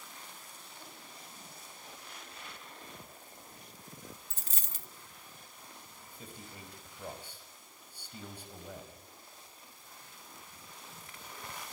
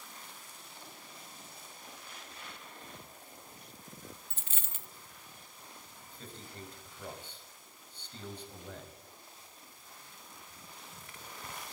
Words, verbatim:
fifty-eight across, steals away.